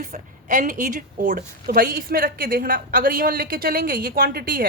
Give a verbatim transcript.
if N is odd, तो भाई इसमें रख के देखना, अगर इवन लेके चलेंगे ये क्वांटिटी है